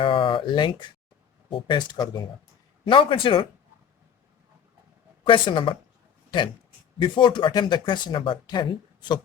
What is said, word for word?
Link वो paste कर दूंगा. Now consider question number ten. Before to attempt the question number ten, so